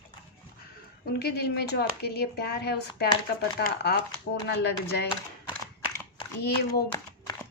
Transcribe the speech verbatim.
उनके दिल में जो आपके लिए प्यार है, उस प्यार का पता आपको ना लग जाए, ये वो